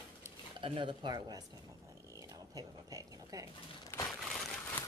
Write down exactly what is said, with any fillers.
another part where I spend my money and I don't play with my packing, okay?